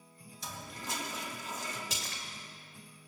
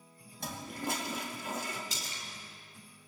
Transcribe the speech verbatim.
(no speech)